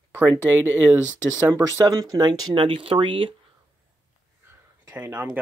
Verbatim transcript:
Print date is December seventh, nineteen ninety-three. Okay, now I'm going